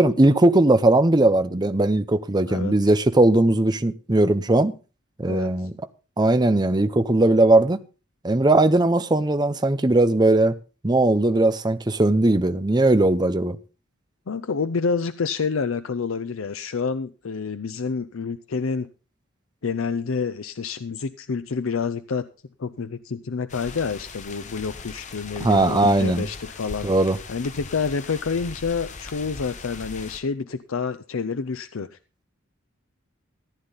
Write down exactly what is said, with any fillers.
İlkokulda falan bile vardı. Ben, ben ilkokuldayken biz Evet. yaşıt olduğumuzu düşünüyorum şu an. Ee, aynen yani ilkokulda bile vardı. Emre Aydın ama sonradan sanki biraz böyle ne oldu? Biraz sanki söndü gibi. Niye öyle oldu acaba? Kanka bu birazcık da şeyle alakalı olabilir ya. Şu an e, bizim ülkenin genelde işte şu müzik kültürü birazcık daha TikTok müzik kültürüne kaydı ya, işte bu Blok üçtü, ne Ha, bileyim aynen. M P beşlik falan. Doğru. Hani bir tık daha rap'e kayınca çoğu zaten hani şey bir tık daha şeyleri düştü.